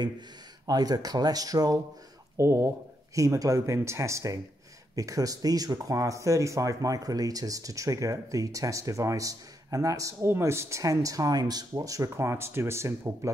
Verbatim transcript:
either cholesterol or hemoglobin testing, because these require thirty-five microliters to trigger the test device, and that's almost ten times what's required to do a simple blood